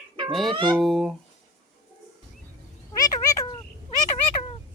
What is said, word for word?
Mithu